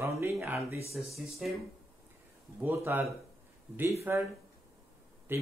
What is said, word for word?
surrounding and this system both are different